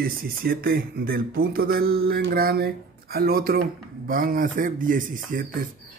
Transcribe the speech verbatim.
diecisiete del punto del engrane al otro van a ser diecisiete